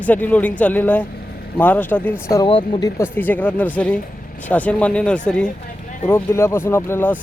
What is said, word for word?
साठी लोडिंग चाललेलं आहे। महाराष्ट्रातील सर्वात मोठी पस्तीस एकरात नर्सरी, शासन मान्य नर्सरी, रोप दिल्यापासून आपल्याला